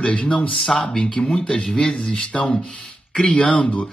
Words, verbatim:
não sabem que muitas vezes estão criando